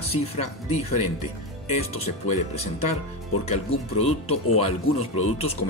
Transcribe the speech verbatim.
cifra diferente. Esto se puede presentar porque algún producto o algunos productos comerciales